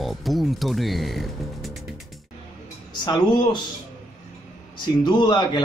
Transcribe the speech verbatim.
punto net. Saludos, sin duda que